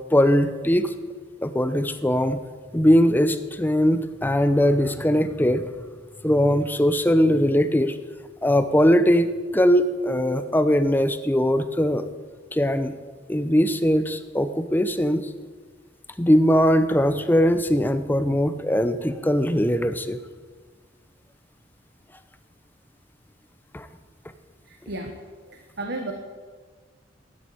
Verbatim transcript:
politics, politics from being a strength and uh, disconnected from social relatives. Uh, political uh, awareness youth uh, can reset occupations, demand transparency, and promote ethical leadership. Yeah. However,